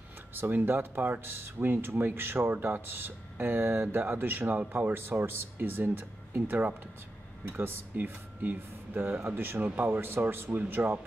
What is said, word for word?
So in that part we need to make sure that uh, the additional power source isn't interrupted, because if if the additional power source will drop